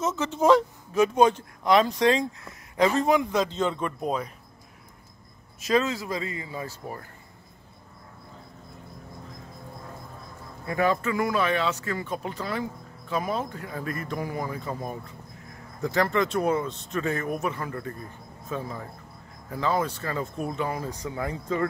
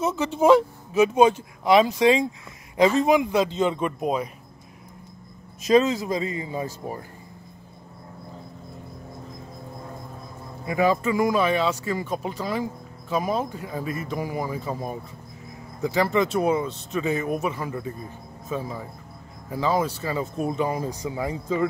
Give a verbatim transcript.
Go, good boy. Good boy. I'm saying everyone that you're a good boy. Sheru is a very nice boy. In the afternoon, I asked him a couple times, come out, and he don't want to come out. The temperature was today over one hundred degrees Fahrenheit. And now it's kind of cooled down. It's nine thirty.